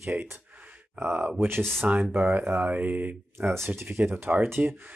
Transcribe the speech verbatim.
certificate, uh, which is signed by a, a certificate authority.